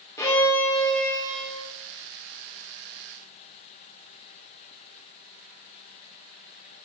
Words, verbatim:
(no speech)